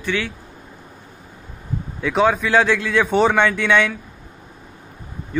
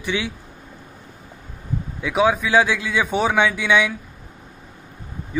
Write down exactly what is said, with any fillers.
Three. एक और फिला देख लीजिए फोर नाइन्टी नाइन।